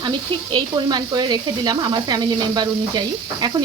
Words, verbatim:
আমি ঠিক এই পরিমাণ করে রেখে দিলাম আমার ফ্যামিলি মেম্বার অনুযায়ী। এখন